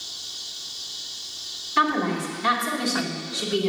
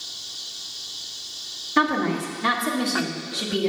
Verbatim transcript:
Compromise, not submission, should be